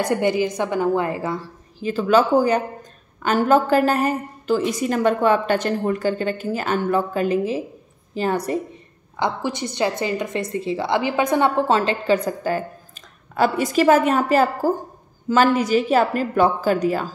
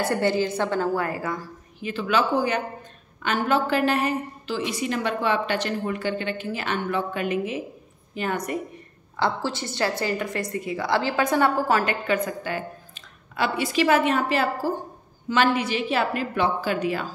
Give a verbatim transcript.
ऐसे बैरियर सा बना हुआ आएगा। ये तो ब्लॉक हो गया। अनब्लॉक करना है तो इसी नंबर को आप टच एंड होल्ड करके रखेंगे, अनब्लॉक कर लेंगे। यहाँ से आप कुछ इस टाइप से इंटरफेस दिखेगा। अब ये पर्सन आपको कांटेक्ट कर सकता है। अब इसके बाद यहाँ पे आपको मान लीजिए कि आपने ब्लॉक कर दिया,